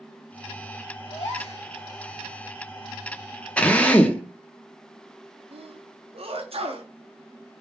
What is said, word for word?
(no speech)